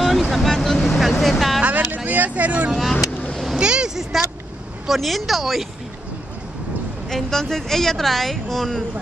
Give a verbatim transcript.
Mis zapatos, mis calcetas. A ver, les voy a hacer un... ¿Qué se está poniendo hoy? Entonces ella trae un...